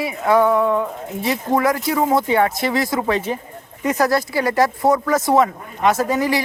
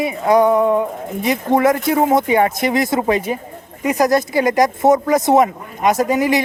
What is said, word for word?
जी कूलरची रूम होती आठशे वीस रुपयाची ती सजेस्ट केली, त्यात फोर प्लस वन असं त्यांनी लिहिलं.